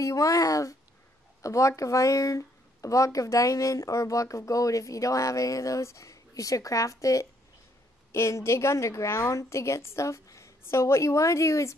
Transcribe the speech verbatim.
You want to have a block of iron, a block of diamond, or a block of gold. If you don't have any of those, you should craft it and dig underground to get stuff. So what you want to do is